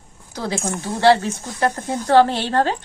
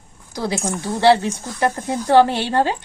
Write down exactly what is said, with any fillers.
তো দেখুন দুধ আর বিস্কুটটা তো কিন্তু আমি এইভাবে